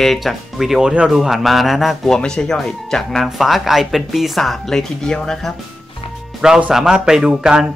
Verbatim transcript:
จากวิดีโอที่เราดูผ่านมานะน่ากลัวไม่ใช่ย่อยจากนางฟ้ากลายเป็นปีศาจเลยทีเดียวนะครับเราสามารถไปดูการ